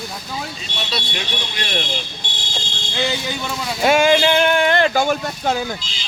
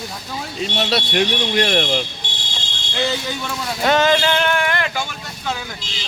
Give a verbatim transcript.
এই মালটা ছেড়ে তো উড়ে যাবে। এই এই বড় মারা ডবল প্যাক করে না।